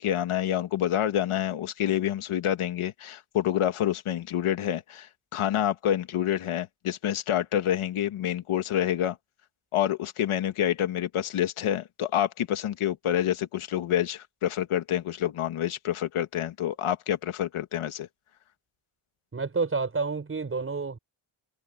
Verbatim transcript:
के आना है या उनको बाजार जाना है, उसके लिए भी हम सुविधा देंगे। फोटोग्राफर उसमें इंक्लूडेड है। खाना आपका इंक्लूडेड है, जिसमें स्टार्टर रहेंगे, मेन कोर्स रहेगा, और उसके मेन्यू के आइटम मेरे पास लिस्ट है। तो आपकी पसंद के ऊपर है, जैसे कुछ लोग वेज प्रेफर करते हैं, कुछ लोग नॉन वेज प्रेफर करते हैं, तो आप क्या प्रेफर करते हैं वैसे? मैं तो चाहता हूँ कि दोनों